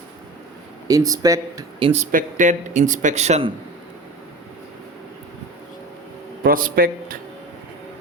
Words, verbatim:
inspect, inspected, inspection, prospect,